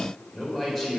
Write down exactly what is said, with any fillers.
No lights here.